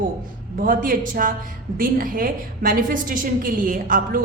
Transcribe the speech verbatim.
बहुत ही अच्छा दिन है मैनिफेस्टेशन के लिए। आप लोग